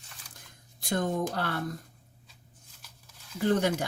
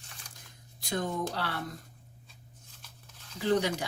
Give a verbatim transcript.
to um, glue them down.